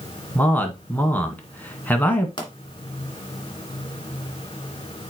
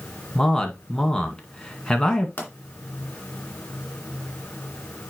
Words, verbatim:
Maud, Mom, have I...